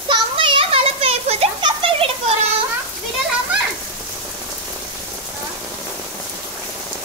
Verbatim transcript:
செம்மையா மழை பெய்ய போகுது. கப்பல் விட போறோம். விடலாமா?